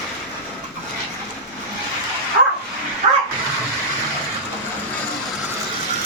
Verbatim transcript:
(no speech)